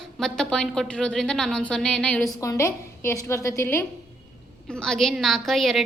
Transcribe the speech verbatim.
ಮತ್ತು ಪಾಯಿಂಟ್ ಕೊಟ್ಟಿರೋದ್ರಿಂದ ನಾನು ಒಂದು ಸೊನ್ನೆಯನ್ನು ಇಳಿಸ್ಕೊಂಡೆ. ಎಷ್ಟು ಬರ್ತೈತಿ ಇಲ್ಲಿ ಅಗೇನ್ ನಾಲ್ಕು ಎರಡು